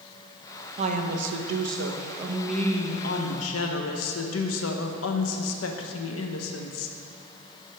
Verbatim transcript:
I am a seducer, a mean, ungenerous seducer of unsuspecting innocence.